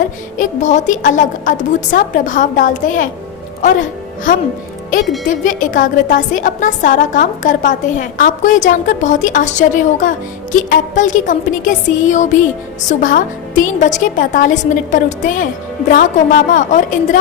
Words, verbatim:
एक बहुत ही अलग अद्भुत सा प्रभाव डालते हैं और हम एक दिव्य एकाग्रता से अपना सारा काम कर पाते हैं। आपको ये जानकर बहुत ही आश्चर्य होगा कि एप्पल की कंपनी के सीईओ भी सुबह तीन बज के पैंतालीस मिनट पर उठते हैं। बराक ओबामा और इंदिरा